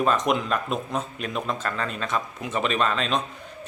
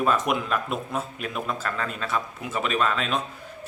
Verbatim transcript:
ว่าคนรักนกเนาะเล่นนกน้ำกันนั่นนี่นะครับผมกับบริวารได้เนาะ